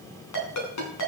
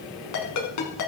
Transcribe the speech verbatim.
(no speech)